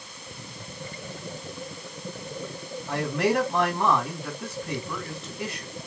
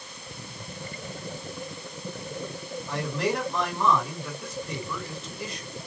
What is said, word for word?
I have made up my mind that this paper is to issue.